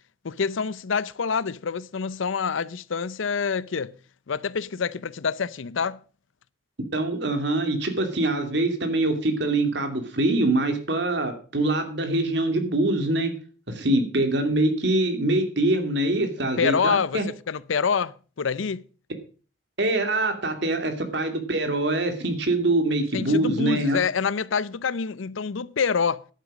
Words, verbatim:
Porque são cidades coladas, pra você ter noção, a, a distância é que... Vou até pesquisar aqui pra te dar certinho, tá? Então, aham, e tipo assim, às vezes também eu fico ali em Cabo Frio, mais para o lado da região de Búzios, né? Assim, pegando meio que meio termo, né? Isso, às vezes Peró, dá você certo. fica no Peró, por ali? É, ah, tá, tem essa praia do Peró é sentido meio que Sentido Búzios, Búzios, né? é, é na metade do caminho. Então, do Peró